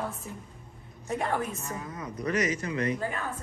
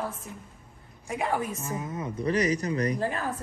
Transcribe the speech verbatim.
Assim. Legal isso. Ah, adorei também. Legal.